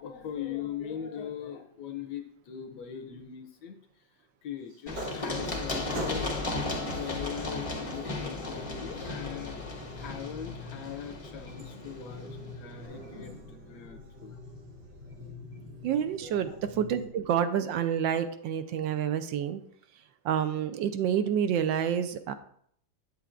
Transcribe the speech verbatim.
Oh, you mean the one with the bioluminescent creatures? I haven't had a chance to watch it uh, through. You really should. The footage we got was unlike anything I've ever seen. Um, it made me realize uh,